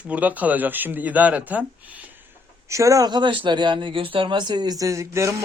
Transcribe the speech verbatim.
burada kalacak şimdi idareten. Şöyle arkadaşlar, yani göstermesi istediklerim